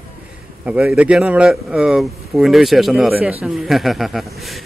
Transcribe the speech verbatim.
അപ്പൊ ഇതൊക്കെയാണ് നമ്മുടെ പൂവിന്റെ വിശേഷം എന്ന് പറയുന്നത്.